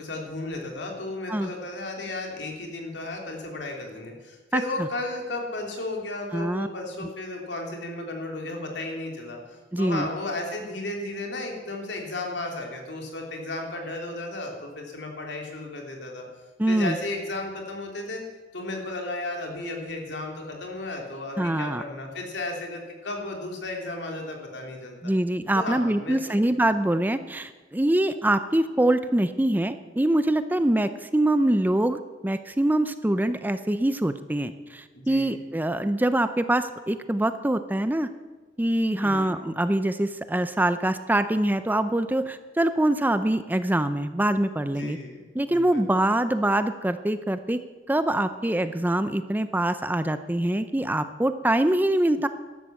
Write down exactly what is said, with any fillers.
के साथ घूम लेता था, तो मेरे को हाँ, लगता था अरे यार एक ही दिन तो है, कल से पढ़ाई कर लेंगे। फिर वो अच्छा। कल कब परसों हो गया, कब हाँ, परसों फिर कौन से दिन में कन्वर्ट हो गया पता ही नहीं चला। तो हाँ, जी, वो ऐसे धीरे-धीरे ना एकदम से एग्ज़ाम पास आ गया, तो उस वक़्त एग्ज़ाम का डर होता था, तो फिर से मैं पढ़ाई शुरू कर देता था। फिर हुँ, जैसे ही एग्ज़ाम खत्म होते थे, तो मेरे को लगा यार अभी-अभी एग्ज़ाम तो खत्म हुआ है, तो अभी क्या हाँ। पढ़ना? फिर से ऐसे करके कब दूसरा एग्ज़ाम आ जाता है पता नहीं चलता। जी, जी, तो आप ना हाँ, बिल्कुल मेरे सही बात बोल रहे हैं। ये आपकी फ़ॉल्ट नहीं है, ये मुझे लगता है मैक्सिमम लोग, मैक्सिमम स्टूडेंट ऐसे ही सोचते हैं कि जी। अ, जब आपके पास एक वक़्त होता है ना कि हुँ, हुँ। हाँ, अभी जैसे स अ, साल का स्टार्टिंग है तो आप बोलते हो चल कौन-सा अभी एग्ज़ाम है, बाद में पढ़ जी, लेंगे। लेकिन वो बिल्कुल। बाद-बाद करते-करते कब आपके एग्ज़ाम इतने पास आ जाते हैं कि आपको टाइम ही नहीं मिलता।